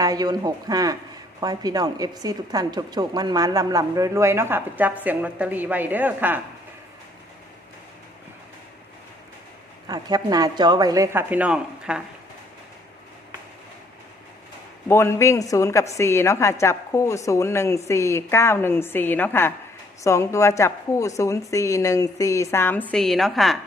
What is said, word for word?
กายนหกห้าขอให้พี่น้องเอฟซีทุกท่านโชคๆมันๆลำลำรวยๆเนาะค่ะไปจับเสียงลอตเตอรี่ไว้เด้อค่ะค่ะแคปหน้าจอไว้เลยค่ะพี่น้องค่ะบนวิ่งศูนย์กับสี่เนาะค่ะจับคู่ศูนย์หนึ่งสี่เก้าหนึ่งสี่เนาะค่ะสองตัวจับคู่ศูนย์สี่หนึ่งสี่สามสี่เนาะค่ะ